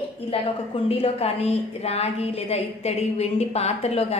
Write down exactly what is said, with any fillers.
ఇలాగ ఒక కుండీలో కానీ రాగి లేదా ఇత్తడి వెండి పాత్రలో